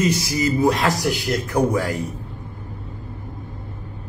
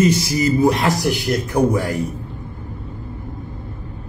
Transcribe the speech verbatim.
سيبو حس الشيخ كواي